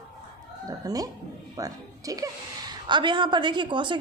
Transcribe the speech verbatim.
रखने पर। ठीक है, अब यहाँ पर देखिए कौशिक